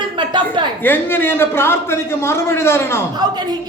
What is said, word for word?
In a tough time. എങ്ങനെ എന്റെ പ്രാർത്ഥനയ്ക്ക് മറുപടി തരണം? How can he